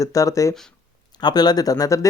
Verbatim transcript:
तर ते आपल्याला देतात. नाहीतर